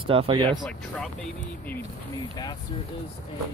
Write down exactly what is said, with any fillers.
stuff, I yeah, guess. For like trout, maybe, maybe, maybe bass there is a